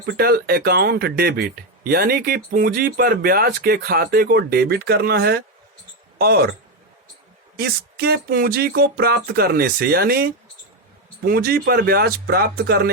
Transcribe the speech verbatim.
capital account debit, यानी कि पूंजी पर ब्याज के खाते को डेबिट करना है और इसके पूंजी को प्राप्त करने से, यानी पूंजी पर ब्याज प्राप्त करने